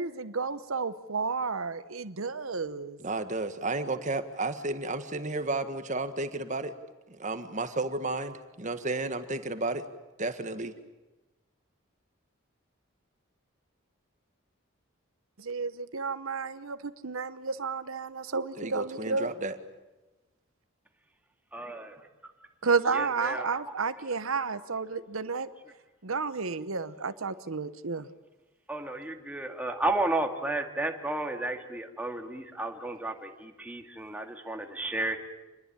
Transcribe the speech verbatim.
It goes so far. It does. Nah, it does. I ain't gonna cap. I sitting, I'm sitting here vibing with y'all. I'm thinking about it. Um, my sober mind. You know what I'm saying? I'm thinking about it. Definitely. Jizz, if you don't mind, you'll put the name of your song down there so we there can go. There you go, twin. Drop that. Uh, Cause yeah, I, I I I get high, so the name. Go ahead. Yeah, I talk too much. Yeah. Oh, no, you're good. Uh, I'm on all plats. That song is actually unreleased. I was going to drop an E P soon. I just wanted to share it.